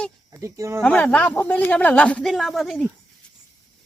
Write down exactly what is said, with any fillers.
હમણાં લાફો મેલી હમણાં લાફ દઈને લાફો થઈ દી